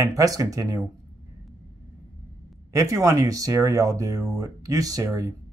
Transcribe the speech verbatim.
and press continue. If you want to use Siri, I'll do use Siri.